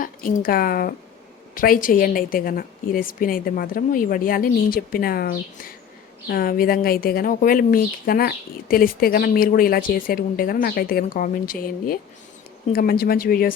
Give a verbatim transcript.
ఇంకా ట్రై చేయండి అయితే కనుక ఈ రెసిపీని అయితే మాత్రం ఈ వడియాలి నేను చెప్పిన విధంగా అయితే కనుక ఒకవేళ మీకు కనుక తెలిస్తే కనుక మీరు కూడా ఇలా చేసేది ఉంటే కనుక నాకైతే కనుక కామెంట్ చేయండి. ఇంకా మంచి మంచి వీడియోస్